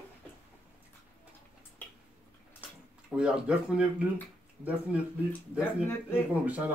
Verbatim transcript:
We are definitely, definitely, definitely, definitely going to be signing